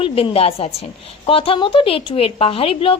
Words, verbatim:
বিন্দাস আছেন। কথা মতো ডে টু এর পাহাড়ি ব্লগ